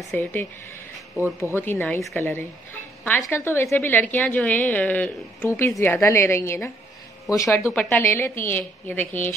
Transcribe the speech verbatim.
Set है और बहुत ही नाइस कलर है। आजकल तो वैसे भी लड़कियां जो है टू पीस ज्यादा ले रही हैं ना, वो शर्ट दुपट्टा ले लेती हैं। ये देखिए